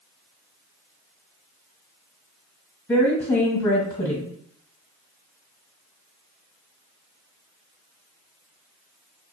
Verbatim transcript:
Very plain bread pudding.